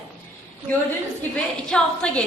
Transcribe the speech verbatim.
Gördüğünüz gibi iki hafta geçti.